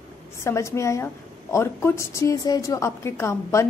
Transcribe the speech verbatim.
समझ में आया? और कुछ चीज़ है जो आपके काम बन